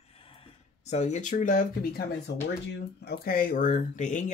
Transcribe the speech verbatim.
So your true love could be coming towards you, okay? Or the in